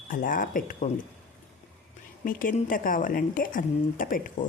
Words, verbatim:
అలా పెట్టుకోండి. మీకు ఎంత కావాలంటే అంత పెట్టుకోవచ్చు.